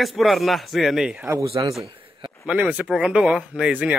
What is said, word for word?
explorer ना जोंनिया नै आबौजों आंजों माने मोनसे प्रग्राम दङ नै जोंनिया